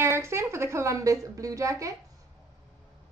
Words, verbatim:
Erickson for the Columbus Blue Jackets.